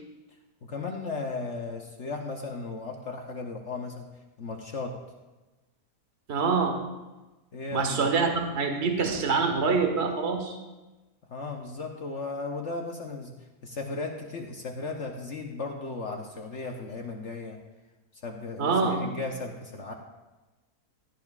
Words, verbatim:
وكمان آه، السياح مثلا واكتر حاجه بيروحوها مثلا الماتشات. اه، مع هي السعوديه هت- هتجيب كاس العالم قريب بقى خلاص. اه بالظبط. و- وده مثلا السفرات كتير، السفرات هتزيد برضو على السعوديه في الايام الجايه بسبب السنين اه، الجايه بسبب كاس العالم.